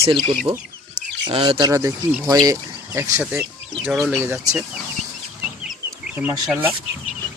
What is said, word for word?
Sell করব। তারা দেখুন ভয়ে একসাথে জড়ো লেগে যাচ্ছে। তো মাশাআল্লাহ